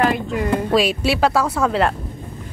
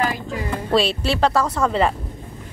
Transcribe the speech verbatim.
Charger. Wait, lipat ako sa kabila.